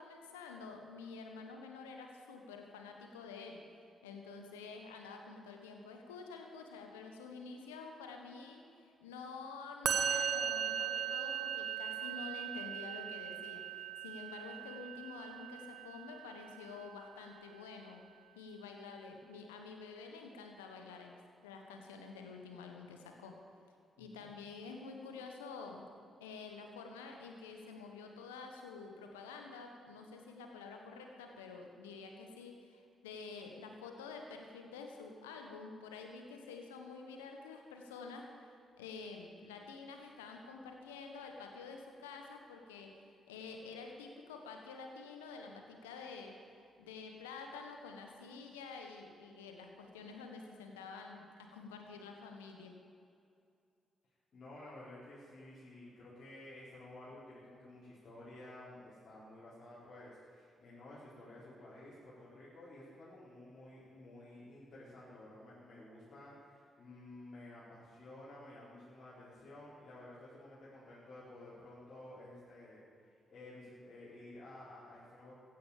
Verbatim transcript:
Pensando, mi hermano menor era súper fanático de él, entonces andaba como todo el tiempo, escucha, escucha, pero en sus inicios para mí no, no era lo mejor de todo porque casi no le entendía lo que decía. Sin embargo, este último álbum que sacó me pareció bastante bueno y bailable. Y a mi bebé le encanta bailar las canciones del último álbum que sacó. Y también es muy curioso eh, la forma en que se movió toda su propaganda, no sé si es la palabra correcta, pero diría que sí, de la foto de perfil de su álbum. Por ahí vi que se hizo muy viral que las personas eh, latinas estaban compartiendo el patio de su casa porque eh, era el típico patio latino de la matica de, de plátano con la silla y, y las cuestiones donde se sentaban a compartir la familia. No, la verdad es que sí, sí, creo que ese nuevo álbum tiene como que mucha historia, está muy basada pues en, ¿no?, en su historia de su país, Puerto Rico, y eso está como muy, muy, muy interesante, la verdad me, me gusta, mm, me apasiona, me llama muchísimo la atención, y la verdad estoy sumamente contento de poder pronto este, eh, visit- eh, ir a, a